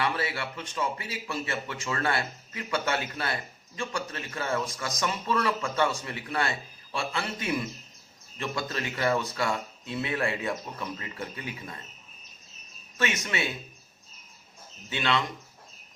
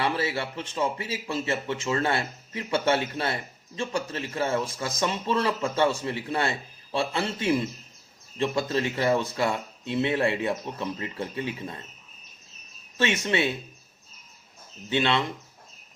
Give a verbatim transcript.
नाम रहेगा, full stop, फिर एक पंक्ति आपको छोड़ना है, फिर पता लिखना है, जो पत्र लिख रहा है उसका संपूर्ण पता उसमें लिखना है, और अंतिम जो पत्र लिख रहा है उसका ईमेल आईडी आपको कंप्लीट करके लिखना है। तो इसमें दिनांक,